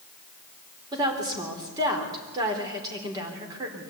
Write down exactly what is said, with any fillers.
Without the smallest doubt, Diva had taken down her curtain.